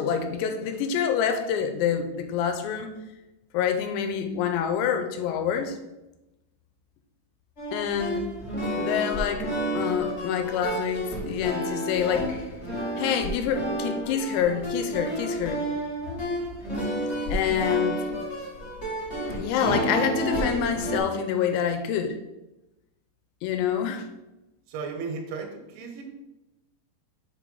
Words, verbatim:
Like, because the teacher left the, the, the classroom for I think maybe one hour or two hours. And then like uh, my classmates began to say like, hey, give her, kiss her, kiss her, kiss her. And yeah, like I had to defend myself in the way that I could, you know? So you mean he tried to kiss you?